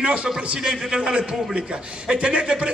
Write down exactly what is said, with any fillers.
il nostro Presidente della Repubblica, e tenete presente